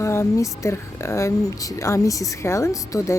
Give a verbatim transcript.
Містер, а, місіс Хелен, сто дев'ять.